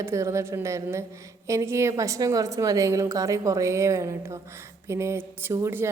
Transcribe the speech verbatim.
തീർന്നിട്ടുണ്ടായിരുന്നു. എനിക്ക് ഭക്ഷണം കുറച്ച് മതിയെങ്കിലും കറി കുറേ വേണം കേട്ടോ. പിന്നെ ചൂട്